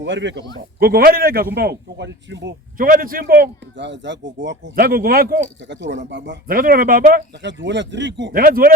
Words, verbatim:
Gogo veka kumbao. Gogo veka kumbao. Chokwadi chimbo. Chokwadi chimbo. Za za gogo wako. Za gogo wako. Zakatora na baba. Zakatora na baba. Zakadziona dziriko. Zakadziona